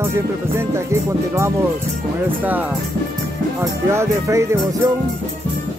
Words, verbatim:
Siempre presente aquí, continuamos con esta actividad de fe y devoción